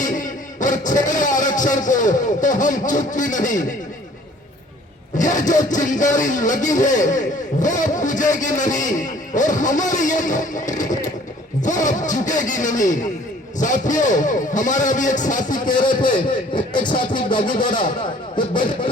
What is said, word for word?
और छेड़ा आरक्षण को तो हम चुप भी नहीं। ये जो चिंगारी लगी है वो बुझेगी नहीं और हमारी ये वो अब झुकेगी नहीं। साथियों, हमारा भी एक साथी कह रहे थे, एक साथी बागीवाड़ा,